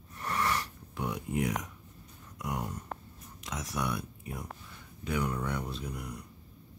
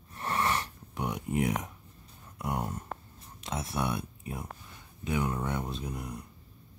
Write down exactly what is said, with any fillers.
But yeah, um, I thought, you know, Devin Larratt was gonna